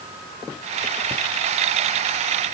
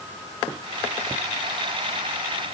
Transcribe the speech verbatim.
(no speech)